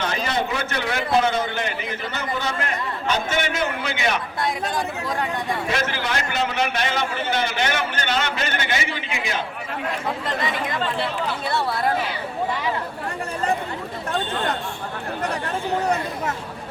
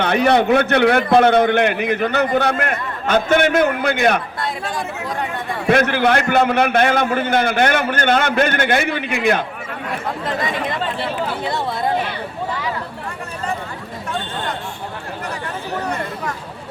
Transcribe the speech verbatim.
ஐயா குளச்சல் வேட்பாளர் அவர்களே, நீங்க சொன்ன பூராமே அத்தனையுமே உண்மைங்கய்யா. பேசுறதுக்கு வாய்ப்பு இல்லாம டயலாம் முடிஞ்சாங்க. டயலாம் முடிஞ்ச நானும் பேசுறேன், கைது பண்ணிக்கங்கய்யா.